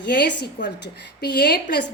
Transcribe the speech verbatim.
A is equal to, இப்போ A plus